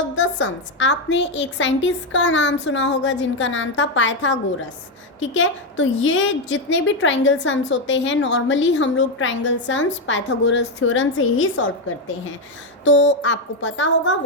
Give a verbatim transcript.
The sons, आपने एक scientist का नाम सुना होगा जिनका नाम था पाइथागोरस, ठीक है। तो ये जितने भी ट्रायंगल सम्स होते हैं नॉर्मली हम लोग ट्रायंगल सम्स पाइथागोरस थ्योरम से ही सॉल्व करते हैं। तो आपको पता होगा